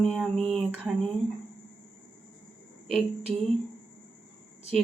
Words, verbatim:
আমি এখানে একটি